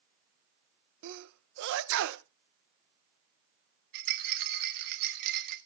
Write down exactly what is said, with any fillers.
(no speech)